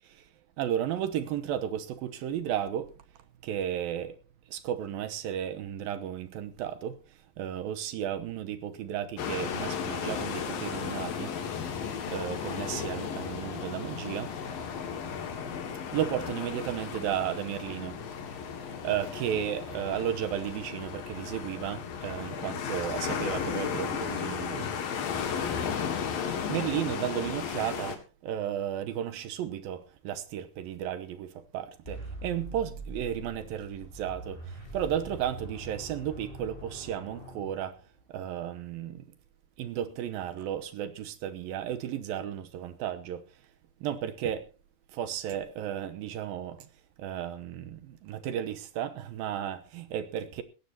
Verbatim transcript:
Allora, una volta incontrato questo cucciolo di drago, che scoprono essere un drago incantato, eh, ossia uno dei pochi draghi che trasmette dei poteri normali, eh, connessi al, al mondo della magia, lo portano immediatamente da, da Merlino, eh, che eh, alloggiava lì vicino perché li seguiva, eh, in quanto sapeva che voleva. Merlino, dandogli un'occhiata, eh, riconosce subito la stirpe di draghi di cui fa parte e un po' eh, rimane terrorizzato, però d'altro canto dice: essendo piccolo possiamo ancora ehm, indottrinarlo sulla giusta via e utilizzarlo a nostro vantaggio, non perché fosse eh, diciamo ehm, materialista, ma è perché